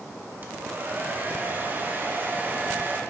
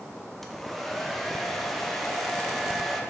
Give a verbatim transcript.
(no speech)